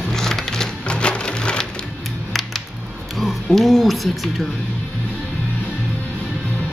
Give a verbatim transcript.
Ooh, sexy time.